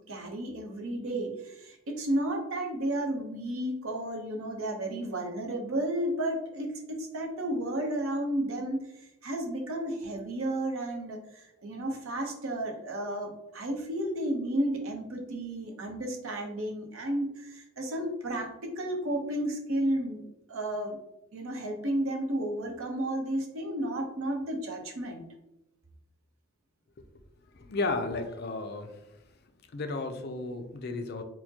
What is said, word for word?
carry every day. It's not that they are weak or you know they are very vulnerable, but it's it's that the world around them has become heavier and you know faster. uh, I feel they need empathy, understanding, and uh, some practical coping skill, uh, you know helping them to overcome all these things, not not the judgment. Yeah, like uh, there also there is